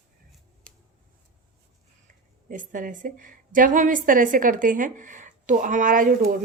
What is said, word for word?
इस तरह से जब हम इस तरह से करते हैं तो हमारा जो डोर